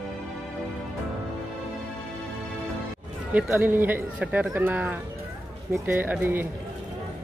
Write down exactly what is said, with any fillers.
Nit alin hej seter kena mite adi